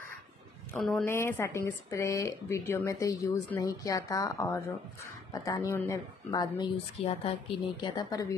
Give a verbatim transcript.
उन्होंने setting spray video में तो यूज़ नहीं किया था और पता नहीं उनने बाद में यूज़ किया था कि नहीं किया था, पर